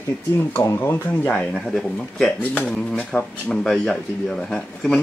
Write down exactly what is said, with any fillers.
เฮดจิ้งกล่องเขาค่อนข้างใหญ่นะฮะเดี๋ยวผมต้องแกะนิดนึงนะครับมันใบใหญ่ทีเดียวเลยฮะคือมัน